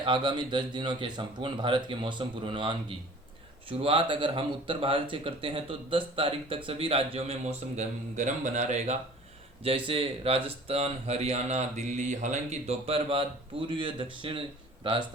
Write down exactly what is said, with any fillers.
आगामी दस दिनों के संपूर्ण भारत के मौसम पूर्वानुमान की शुरुआत अगर हम उत्तर भारत से करते हैं तो दस तारीख तक सभी राज्यों में मौसम गर्म बना रहेगा, जैसे राजस्थान, हरियाणा, दिल्ली। हालांकि दोपहर बाद पूर्वी दक्षिण राजस्थान